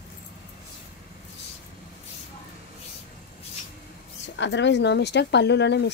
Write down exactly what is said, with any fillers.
Otherwise no mistake, పళ్ళులోనే mistake.